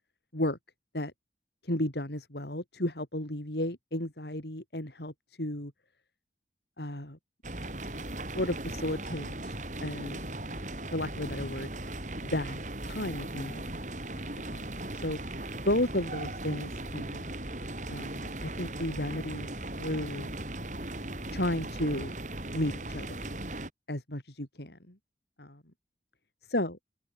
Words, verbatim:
work that can be done as well to help alleviate anxiety and help to, uh, sort of facilitate, and for lack of a better word, that time with me. So both of those things can, um, I think, be remedied through trying to meet each other as much as you can. Um, so